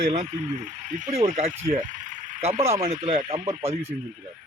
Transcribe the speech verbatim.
எல்லாம் தூங்கிது. இப்படி ஒரு காட்சியை கம்பராமாயணத்தில் கம்பர் பதிவு செஞ்சிருக்கிறார்.